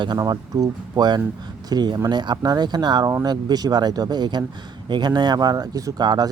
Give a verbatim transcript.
এখানে আমার two point three, মানে আপনারা এখানে আরও অনেক বেশি বাড়াইতে হবে। এখানে এখানে আবার কিছু কার্ড আছে